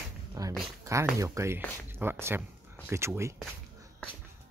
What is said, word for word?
À, khá là nhiều cây các bạn xem, cây chuối